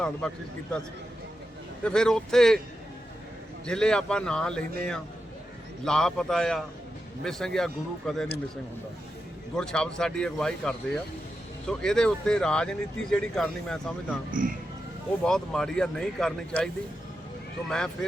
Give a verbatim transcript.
ਸਿਧਾਂਤ ਬਖਸ਼ਿਸ਼ ਕੀਤਾ ਸੀ ਤੇ ਫਿਰ ਉੱਥੇ ਜ਼ਿਲ੍ਹੇ ਆਪਾਂ ਨਾਂ ਲੈਂਦੇ ਆ, ਲਾਪਤਾ ਆ, ਮਿਸਿੰਗ ਆ, ਗੁਰੂ ਕਦੇ ਨਹੀਂ ਮਿਸਿੰਗ ਹੁੰਦਾ। ਗੁਰ ਸ਼ਬਦ ਸਾਡੀ ਅਗਵਾਈ ਕਰਦੇ ਆ। ਸੋ ਇਹਦੇ ਉੱਤੇ ਰਾਜਨੀਤੀ ਜਿਹੜੀ ਕਰਨੀ ਮੈਂ ਸਮਝਦਾ ਉਹ ਬਹੁਤ ਮਾੜੀ ਆ, ਨਹੀਂ ਕਰਨੀ ਚਾਹੀਦੀ। ਸੋ ਮੈਂ ਫਿਰ